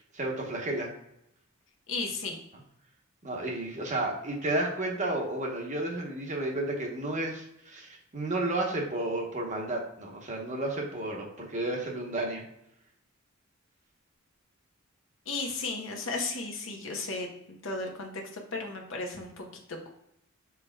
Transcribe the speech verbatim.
se autoflagela. Y sí, ¿No? No, y, o sea, y te das cuenta, o, o bueno, yo desde el inicio me di cuenta que no es, no lo hace por, por maldad, ¿no? O sea, no lo hace por, porque debe hacerle un daño. y sí, o sea, sí, sí, yo sé todo el contexto, pero me parece un poquito